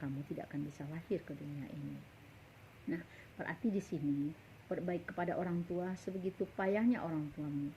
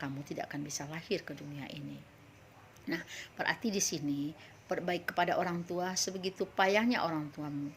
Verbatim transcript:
kamu tidak akan bisa lahir ke dunia ini. Nah, berarti di sini baik kepada orang tua, sebegitu payahnya orang tuamu,